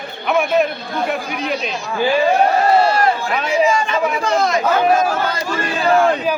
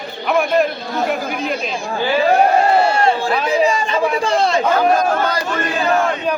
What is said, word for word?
আমাদের বুকে ফিরিয়ে দে।